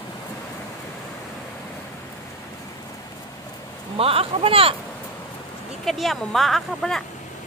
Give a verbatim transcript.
Maak ka ba na? Hindi ka diya, maak ka ba na?